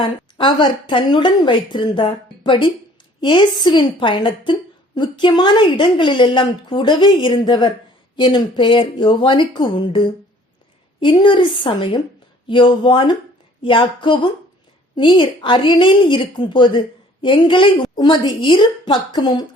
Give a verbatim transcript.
அவர் தன்னுடன் வைத்திருந்தார். இப்படி இயேசுவின் பயணத்தின் முக்கியமான இடங்களிலெல்லாம் கூடவே இருந்தவர் எனும் பெயர் யோவானுக்கு உண்டு. இன்னொரு சமயம் யோவானும் யாக்கோபும், நீர் அரியணையில் இருக்கும் போது எங்களை உமது இரு பக்கமும்